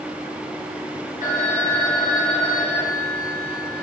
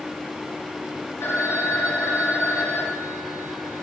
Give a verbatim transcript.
(no speech)